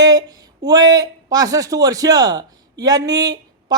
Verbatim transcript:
वय पासष्ट वर्ष यांनी